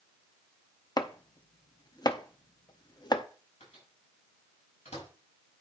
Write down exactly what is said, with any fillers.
(no speech)